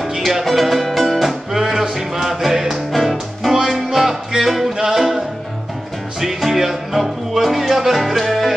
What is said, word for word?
Psiquiatra, pero sin madre no hay más que una. Si ya no puede haber tres.